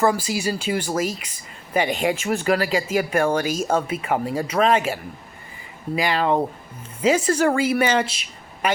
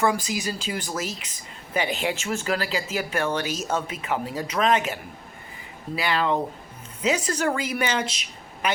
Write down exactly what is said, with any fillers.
from Season two's leaks that Hitch was going to get the ability of becoming a dragon. Now, this is a rematch